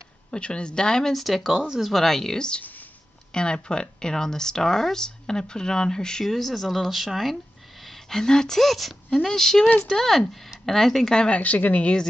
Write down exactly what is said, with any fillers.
which one is Diamond Stickles, is what I used. And I put it on the stars, and I put it on her shoes as a little shine. And that's it. And then she was done. And I think I'm actually going to use